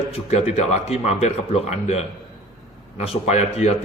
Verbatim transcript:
juga tidak lagi mampir ke blog Anda. Nah, supaya dia